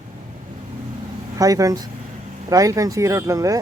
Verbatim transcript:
hi friends, Royal fence ஈரோட்லேருந்து